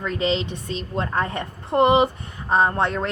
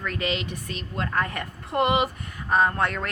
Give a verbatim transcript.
every day to see what I have pulled um, while you're waiting.